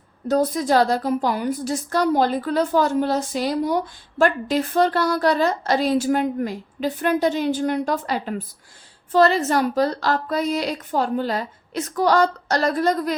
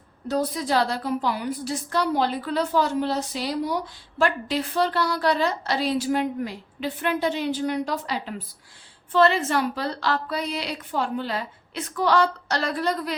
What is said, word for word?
दो से ज़्यादा कंपाउंड्स जिसका मॉलिक्यूलर फार्मूला सेम हो बट डिफर कहाँ कर रहा है, अरेंजमेंट में, different arrangement of atoms. For example आपका ये एक फार्मूला है, इसको आप अलग अलग वे